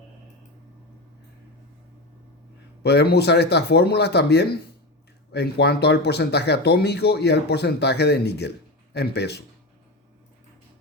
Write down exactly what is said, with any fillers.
Podemos usar estas fórmulas también en cuanto al porcentaje atómico y al porcentaje de níquel en peso.